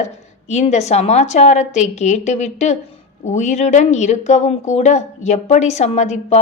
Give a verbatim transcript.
இந்த சமாச்சாரத்தை கேட்டுவிட்டு உயிருடன் இருக்கவும் கூட எப்படி சம்மதிப்பார்?